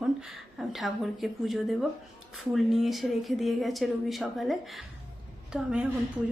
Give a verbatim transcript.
এখন আমি ঠাকুরকে পুজো দেব। ফুল নিয়ে এসে রেখে দিয়ে গেছে রবি সকালে, তো আমি এখন পুজো